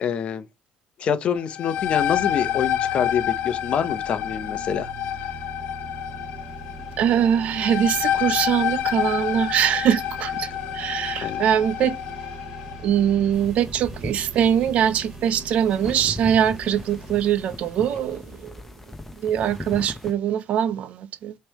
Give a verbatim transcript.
Eee, tiyatronun ismini okuyunca nasıl bir oyun çıkar diye bekliyorsun? Var mı bir tahminin mesela? Eee, hevesi kursağımda kalanlar. Aynen. Yani pek, ımm, pek çok isteğini gerçekleştirememiş, hayal kırıklıklarıyla dolu bir arkadaş grubunu falan mı anlatıyor?